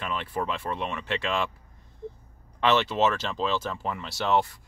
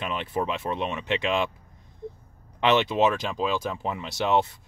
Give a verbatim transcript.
kind of like four by four low in a pickup. I like the water temp, oil temp one myself.